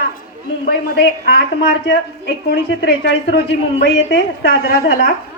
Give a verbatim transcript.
मुंबईमध्ये आठ मार्च एकोणीसशे त्रेचाळीस रोजी मुंबई येथे साजरा झाला।